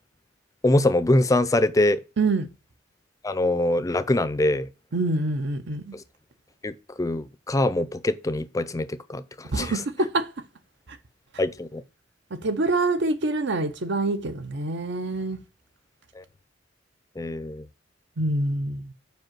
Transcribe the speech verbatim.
重さも分散されて、うん。あのー楽なんで、うんうんうんリュックか、もうポケットにいっぱい詰めていくかって感じです。最近は。まあ、手ぶらで行けるなら一番いいけどね。えーうん。